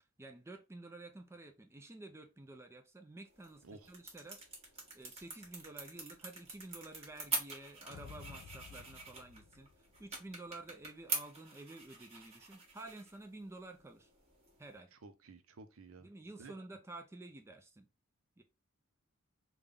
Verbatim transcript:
Yani dört bin dolara yakın para yapıyorsun. Eşin de dört bin dolar yapsa McDonald's'ta oh. çalışarak sekiz bin dolar yıllık, hadi iki bin doları vergiye, araba masraflarına falan gitsin. üç bin dolar da evi aldığın evi ödediğini düşün. Halen sana bin dolar kalır her ay. Çok iyi, çok iyi ya. Değil mi? Yıl sonunda tatile gidersin.